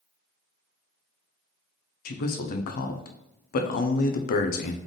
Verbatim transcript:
She whistled and called, but only the birds answered.